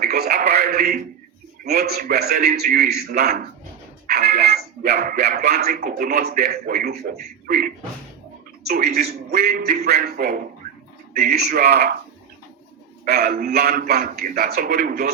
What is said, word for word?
Because apparently, what we are selling to you is land. And we are, we are, we are planting coconuts there for you for free. So it is way different from the usual uh, land banking that somebody will just